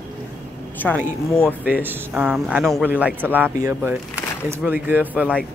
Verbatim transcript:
trying to eat more fish. Um, I don't really like tilapia, but it's really good for like